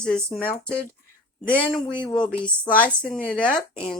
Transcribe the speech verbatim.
is melted. Then we will be slicing it up and